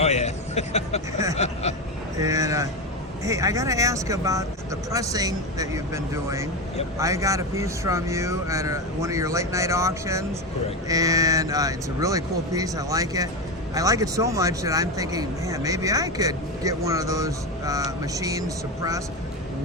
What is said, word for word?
Oh, yeah. And, uh, hey, I got to ask about the pressing that you've been doing. Yep. I got a piece from you at a, one of your late night auctions. Correct. And uh, it's a really cool piece. I like it. I like it so much that I'm thinking, man, maybe I could get one of those uh, machines to press.